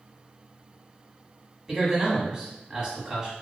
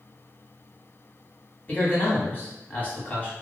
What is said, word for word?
Bigger than ours? Asked Lukashka.